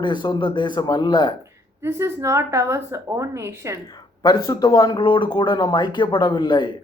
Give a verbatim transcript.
சொந்த தேசம் அல்ல. This is not our own nation. பரிசுத்தவான்களோடு கூட நாம் ஐக்கியப்படவில்லை.